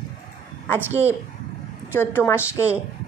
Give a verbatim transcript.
আজকে চৈত্র মাসকে